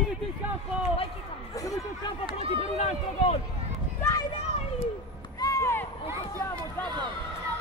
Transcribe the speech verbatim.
Siete in campo! Siete in campo pronti per un altro gol! Dai, dai! Non possiamo, Zabo!